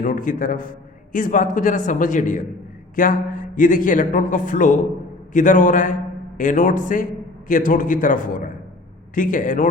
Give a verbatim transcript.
Anode की तरफ। इस बात को जरा समझिए डियर, क्या ये देखिए इलेक्ट्रॉन का फ्लो किधर हो रहा है, एनोड से कैथोड की तरफ हो रहा है, ठीक है, एनोड